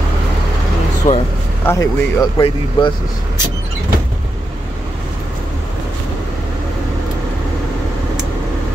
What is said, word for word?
I swear, I hate when they upgrade these buses.